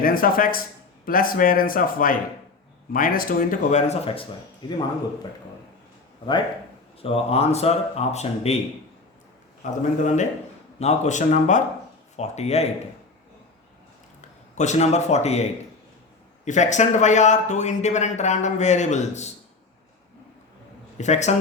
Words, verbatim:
variance of x plus variance of y minus two into covariance of xy. ఇది మనం గుర్తుపెట్టుకోవాలి, right? So answer option D. అర్థమైంది కదండి? నా question number forty eight. Question number forty eight. If x and y are two independent random variables, if x and